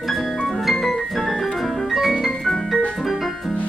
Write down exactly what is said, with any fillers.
(no speech)